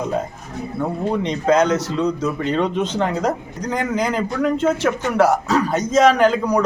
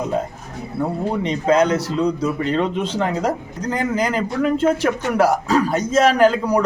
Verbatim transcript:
నువ్వు నీ ప్యాలెస్లు దోపిడీ ఈరోజు చూస్తున్నాం కదా. ఇది నేను నేను ఎప్పటి నుంచో చెప్తుండా, అయ్యా నెలకి మూడు